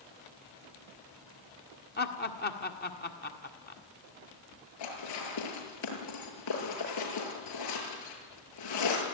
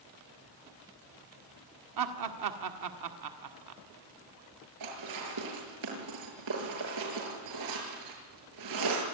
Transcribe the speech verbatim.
(no speech)